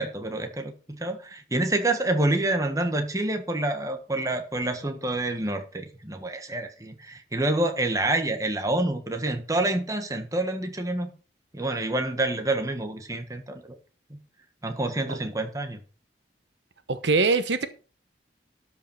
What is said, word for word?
Cierto, pero esto lo he escuchado. Y en ese caso es Bolivia demandando a Chile por la, por la, por el asunto del norte. No puede ser así. Y luego en la Haya, en la ONU, pero sí, en todas las instancias, en todas le han dicho que no. Y bueno, igual da, da lo mismo porque siguen intentándolo. Van como ciento cincuenta años. Ok, fíjate.